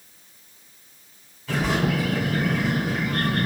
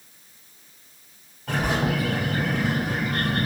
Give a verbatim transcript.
(no speech)